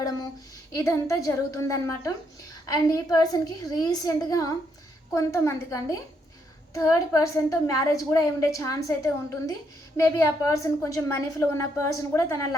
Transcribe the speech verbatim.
ఇదంతా జరుగుతుందన్నమాట. అండ్ ఈ పర్సన్కి రీసెంట్గా కొంతమందికి అండి థర్డ్ పర్సన్తో మ్యారేజ్ కూడా ఉండే ఛాన్స్ అయితే ఉంటుంది. మేబీ ఆ పర్సన్ కొంచెం మనీ ఫ్లో ఉన్న పర్సన్ కూడా తన